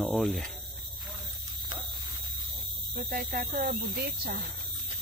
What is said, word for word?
olje. To je taka budeča.